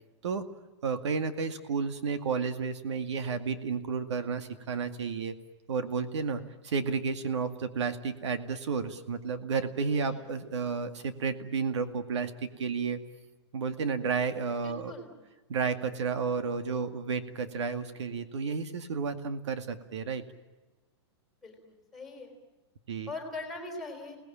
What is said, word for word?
तो अ, कहीं न कहीं स्कूल्स ने कॉलेज में इसमें ये हैबिट इंक्लूड करना सिखाना चाहिए और बोलते हैं ना segregation of the plastic at the source मतलब घर पे ही आप अ, सेपरेट बिन रखो प्लास्टिक के लिए बोलते हैं ना ड्राई अ, बिल्कुल। ड्राई कचरा और जो वेट कचरा है उसके लिए तो यही से शुरुआत हम कर सकते हैं राइट? बिल्कुल, सही है जी। और करना भी चाहिए।